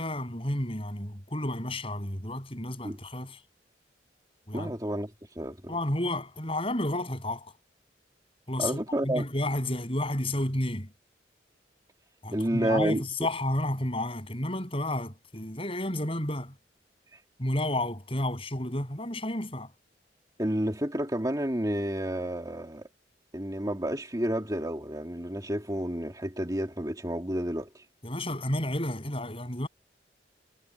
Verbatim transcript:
ده مهم يعني، كله بقى يمشي عليه دلوقتي، الناس بقت تخاف. ويعني لا طبعا الناس تخاف طبعا دلوقتي. هو اللي هيعمل غلط هيتعاقب. خلاص، على هو فكرة عندك واحد زائد واحد يساوي اتنين. هتكون ال معايا في الصح انا هكون معاك، انما انت بقى هت... زي ايام زمان بقى، ملاوعة وبتاع والشغل ده لا مش هينفع. الفكرة كمان ان ان ما بقاش في ارهاب زي الاول، يعني اللي انا شايفه ان الحتة ديت ما بقتش موجودة دلوقتي. يا باشا الامان علا الى يعني